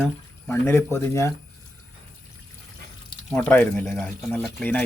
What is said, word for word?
മണ്ണിൽ പൊതിഞ്ഞ മോട്ടറായിരുന്നില്ല. ഇതാ ഇപ്പം നല്ല ക്ലീനായി.